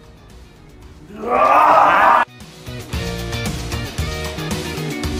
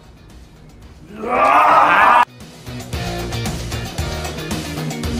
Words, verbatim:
Ah!